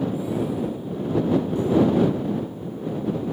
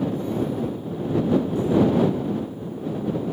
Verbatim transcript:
(no speech)